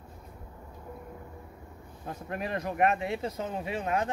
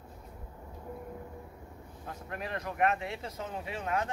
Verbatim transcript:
Nossa primeira jogada aí, pessoal, não veio nada.